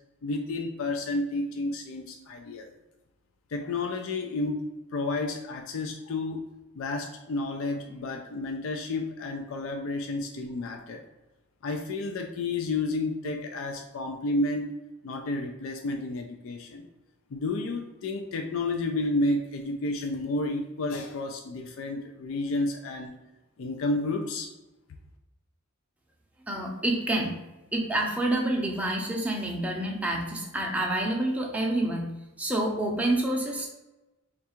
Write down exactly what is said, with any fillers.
within person teaching seems ideal. Technology im- provides access to vast knowledge, but mentorship and collaboration still matter. I feel the key is using tech as complement, not a replacement in education. Do you think technology will make education more equal across different regions and income groups? Uh, it can. It affordable devices and internet access are available to everyone. So open sources